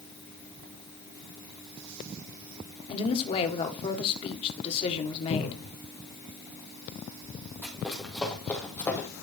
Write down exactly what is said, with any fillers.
And in this way, without further speech, the decision was made.